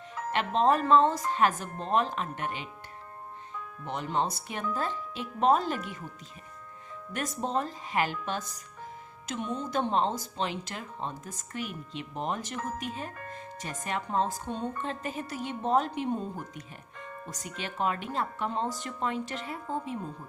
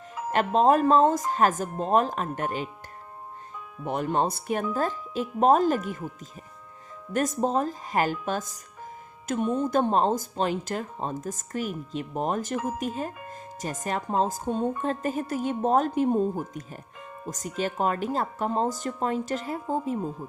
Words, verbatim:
A ball mouse has a ball under it. Ball mouse के अंदर एक ball लगी होती है. This ball help us to move the mouse pointer on the screen. ये ball जो होती है, जैसे आप माउस को मूव करते हैं तो ये बॉल भी मूव होती है. उसी के अकॉर्डिंग आपका माउस जो पॉइंटर है वो भी मूव होता है.